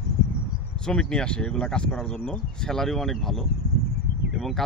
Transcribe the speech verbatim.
শ্রমিক নিয়ে আসে এগুলা কাজ করার জন্য, স্যালারিও অনেক ভালো এবং